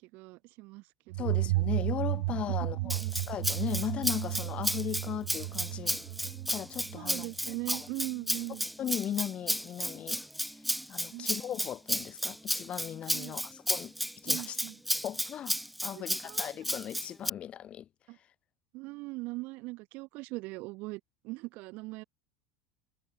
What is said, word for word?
気がしますけそうでど。すよね。ヨーロッパの方に近いとね、まだなんかそのアフリカっていう感じからちょっとそう離れですね。てるかもうんしれない。ほんうん。とに南南、あの、喜望峰っていうんですか、一番南のあそこに行きました。もう、アフリカ大陸の一番南。あ、うーん、名前なんか教科書で覚えなんか名前